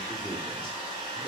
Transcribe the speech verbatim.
(no speech)